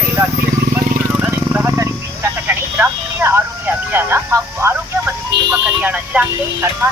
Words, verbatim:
ಇಲಾಖೆಯ ಸಿಬ್ಬಂದಿಗಳೊಡನೆ ಸಹಕರಿಸಿ ಪ್ರಕಟಣೆ ರಾಷ್ಟ್ರೀಯ ಆರೋಗ್ಯ ಅಭಿಯಾನ ಹಾಗೂ ಆರೋಗ್ಯ ಮತ್ತು ಕುಟುಂಬ ಕಲ್ಯಾಣ ಇಲಾಖೆ ಕರ್ನಾಟಕ